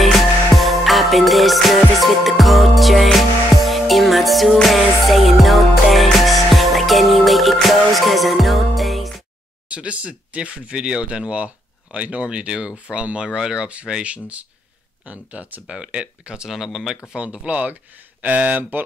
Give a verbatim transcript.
I've been this nervous with the cold drink in my two hands, saying no thanks, like any way it goes, cause I know things. So this is a different video than what I normally do from my rider observations, and that's about it because I don't have my microphone to vlog. Um, but